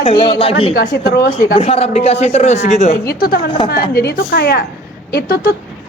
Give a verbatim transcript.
lagi, karena lagi. dikasih terus, dikasih berharap terus. dikasih terus nah, gitu. Kayak gitu teman-teman. Jadi itu kayak itu tuh